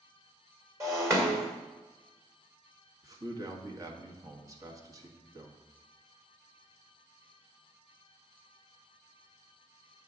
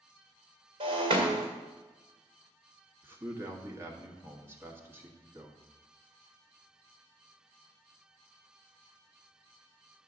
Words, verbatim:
Flew down the avenue home as fast as he could go.